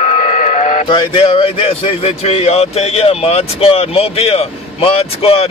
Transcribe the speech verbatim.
Right there, right there, says the tree. I'll take it. Mod Squad, Mobile, Mod Squad.